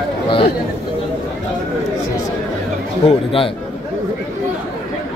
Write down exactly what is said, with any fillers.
Right. Oh, the guy.